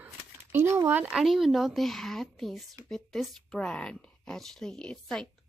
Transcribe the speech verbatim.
You know what? I didn't even know they had these with this brand. Actually, it's like